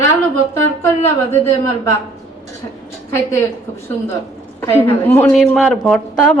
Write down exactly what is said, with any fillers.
আলু ভর্তার করলা ভাজি দিয়ে আমার ভাত খাইতে খুব সুন্দর। মনির মার ভর্তা